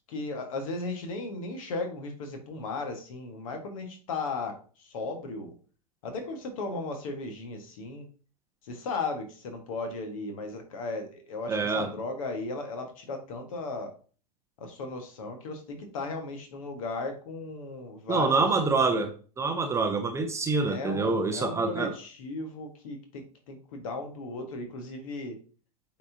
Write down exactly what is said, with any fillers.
Que a- às vezes a gente nem, nem enxerga um risco, por exemplo, um mar, assim. O mar, quando a gente tá sóbrio, até quando você toma uma cervejinha assim, você sabe que você não pode ir ali, mas é, eu acho que essa É, droga aí, ela, ela tira tanto a, a sua noção que você tem que estar realmente num lugar com não, não é uma vários. droga. Não é uma droga, é uma medicina, É entendeu? um, é Isso, um a- a- coletivo que, que tem, que tem que cuidar um do outro, inclusive.